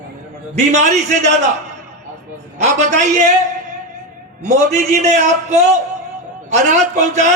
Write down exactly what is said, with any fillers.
बीमारी से ज्यादा। आप बताइए, मोदी जी ने आपको अनाज पहुंचाया